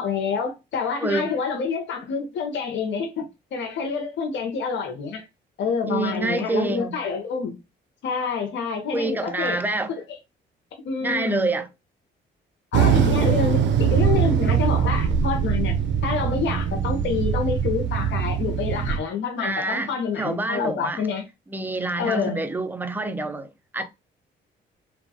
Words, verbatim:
แล้วแต่ว่าถ้าถือว่าเราไม่ได้ตำเครื่องเครื่องแกงเองเนี่ยใช่ไหมแค่เลือกเครื่องแกงที่อร่อยอย่างเงี้ยเออประมาณนี้แล้วเนื้อไก่เรานุ่มใช่ใช่คุยกับนาแบบง่ายเลยอ่ะเอออีกอย่างหนึ่งอีกเรื่องหนึ่งนะจะบอกว่าทอดมันเนี่ยถ้าเราไม่อยากมันต้องตีต้องไม่ซื้อปลากายหนูไปร้านร้านทอดมันแต่ต้องทอดมันแถวบ้านหนูอ่ะมีร้านทำสำเร็จรูปเอามาทอดอย่างเดียวเลย